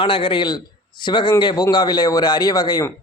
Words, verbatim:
மாநகரில் சிவகங்கை பூங்காவிலே ஒரு அரிய வகையும்